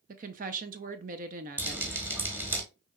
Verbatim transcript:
The confessions were admitted in evidence.